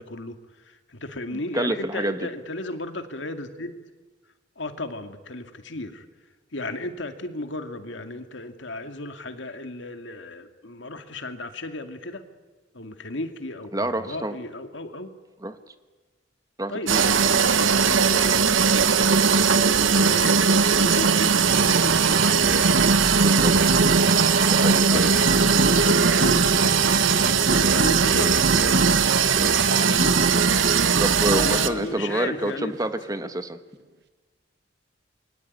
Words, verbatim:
كله. انت فاهمني؟ بتكلف يعني انت الحاجات انت دي. انت لازم برضك تغير الزيت. اه طبعا بتكلف كتير. يعني انت اكيد مجرب، يعني انت انت عايز اقول لك حاجه، ال- ال- ما رحتش عند عفشاجي قبل كده، او ميكانيكي او لا رحت طبعا، كهربائي او او او رحت رحت طيب كتير. ايوه ايوه طب ومثلا انت مش بتغير عارف الكاوتشات يعني. بتاعتك فين اساسا؟